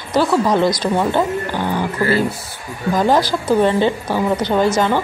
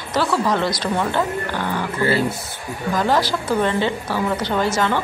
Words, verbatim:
তবে খুব ভালো স্টোভ মলটা, খুবই ভালো আর সব তো ব্র্যান্ডেড, তোমরা তো সবাই জানো।